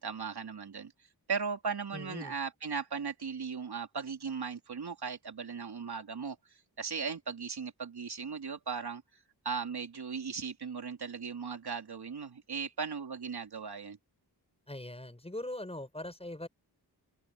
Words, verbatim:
tama ka naman dun. Pero paano mo naman, Mm. ah, pinapanatili yung, ah, pagiging mindful mo kahit abala ng umaga mo? Kasi ayun paggising na paggising mo 'di ba parang, ah, medyo iisipin mo rin talaga yung mga gagawin mo. Eh, paano mo ba ginagawa yun? Ayan, siguro ano para sa iba